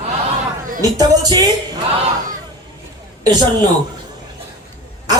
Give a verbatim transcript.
মিথ্যা বলছি? এজন্য